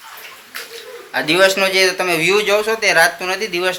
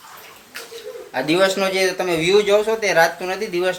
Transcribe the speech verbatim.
આ દિવસનો જે તમે વ્યૂ જોશો તે રાતનું નથી, દિવસ